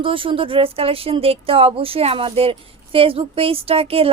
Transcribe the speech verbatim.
সুন্দর সুন্দর dress collection দেখতে অবশ্যই আমাদের ফেসবুক পেজটাকে